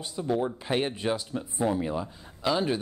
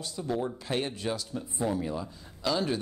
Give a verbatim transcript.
across the board pay adjustment formula under